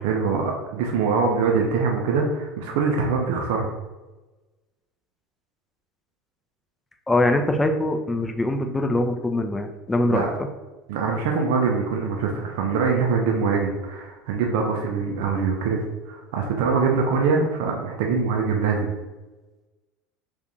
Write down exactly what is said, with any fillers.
فاهم؟ هو جسمه اه بيقعد يلتحم وكده، بس كل الالتحامات بيخسرها. اه يعني انت شايفه مش بيقوم بالدور اللي هو مطلوب منه، يعني ده من رأيك لا، صح؟ لا، انا مش شايفه مهاجم يكون مانشستر، فمن رايي ان احنا نجيب مهاجم. هنجيب بقى بوسيمين او يوكريس. اصل طالما جبنا كونيا فمحتاجين مهاجم لازم.